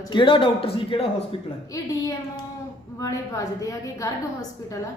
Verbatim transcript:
ਕਿਹੜਾ ਡਾਕਟਰ ਸੀ, ਕਿਹੜਾ ਹਸਪੀਟਲ ਹੈ ਇਹ? ਡੀਐਮਓ ਵਾਲੇ ਵੱਜਦੇ ਆ ਕਿ ਗਰਗ ਹਸਪੀਟਲ ਆ।